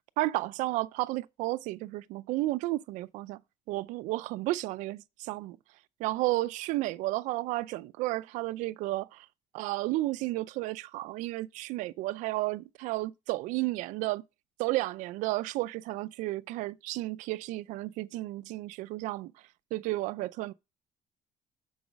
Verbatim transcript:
它是导向了 public policy，就是什么公共政策那个方向。我不，我很不喜欢那个项目。然后去美国的话的话，整个儿它的这个呃路径就特别长，因为去美国它要它要走一年的，走两年的硕士才能去开始进 PhD，才能去进进学术项目。所以对于我来说也特别